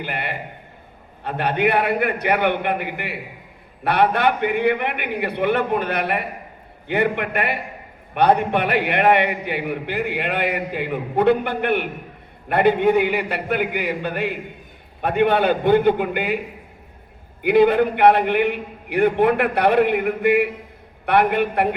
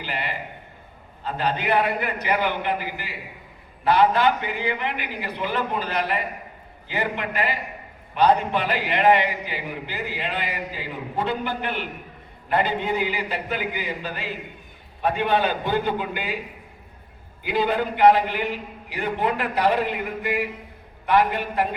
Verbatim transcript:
அந்த அதிகாரங்க சேர்ல உட்கார்ந்துக்கிட்டு நான் தான் பெரியவன்னு நீங்க சொல்ல போனதால ஏற்பட்ட பாதிப்பால ஏழாயிரத்தி ஐநூறு பேர் ஏழாயிரத்தி ஐநூறு குடும்பங்கள் நடு வீதியிலே தத்தளிக்கு என்பதை பதிவாளர் புரிந்து கொண்டு இனி வரும் காலங்களில் இது போன்ற தவறுகளிலிருந்து தாங்கள் தங்கள்